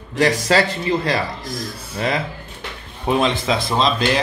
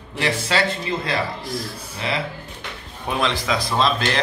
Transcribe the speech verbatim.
dezessete mil reais. Isso. Né? Foi uma licitação aberta.